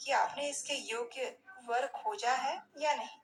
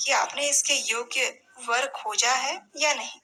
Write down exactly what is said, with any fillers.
कि आपने इसके योग्य वर खोजा है या नहीं।